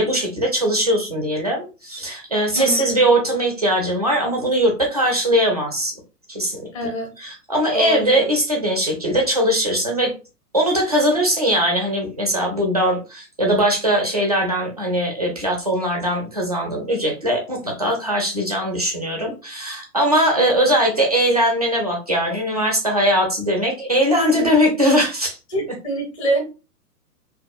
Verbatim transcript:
bu şekilde çalışıyorsun diyelim. Ee, sessiz bir ortama ihtiyacın var ama bunu yurtta karşılayamazsın kesinlikle. Evet. Ama evde istediğin şekilde çalışırsın ve onu da kazanırsın yani. Hani mesela buradan ya da başka şeylerden, hani platformlardan kazandığın ücretle mutlaka karşılayacağını düşünüyorum. Ama e, özellikle eğlenmene bak yani. Üniversite hayatı demek eğlence demektir bence. Kesinlikle.